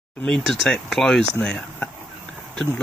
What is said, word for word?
I mean to tap close now. Didn't